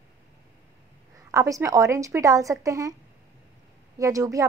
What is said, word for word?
आप इसमें ऑरेंज भी डाल सकते हैं या जो भी